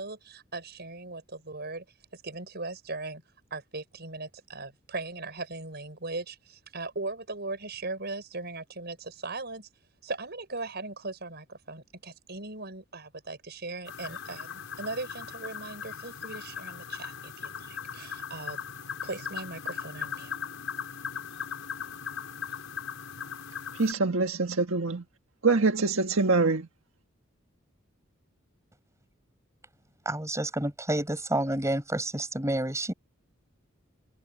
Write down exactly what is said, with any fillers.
of sharing what the Lord has given to us during our fifteen minutes of praying in our heavenly language, uh, or what the Lord has shared with us during our two minutes of silence. So I'm going to go ahead and close our microphone in case anyone uh, would like to share. And uh, another gentle reminder, feel free to share in the chat if you'd like. I'll place my microphone on mute. Peace and blessings, everyone. Go ahead, Sister Timari. I was just going to play the song again for Sister Mary. She